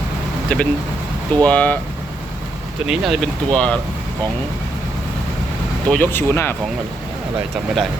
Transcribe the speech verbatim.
จะเป็นตัวตัวนี้น่าจะเป็นตัวของตัวยกชิวหน้าของอะไรจำไม่ได้